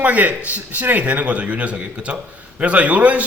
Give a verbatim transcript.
하게 시, 실행이 되는 거죠, 요 녀석이. 그쵸? 그래서 요런